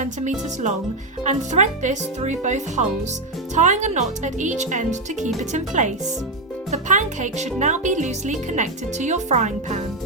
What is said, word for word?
centimeters long and thread this through both holes, tying a knot at each end to keep it in place. The pancake should now be loosely connected to your frying pan.